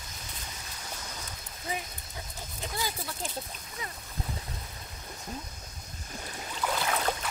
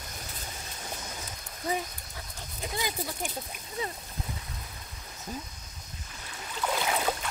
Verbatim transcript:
Dove? Dov'è il tuo bacchetto? Sì?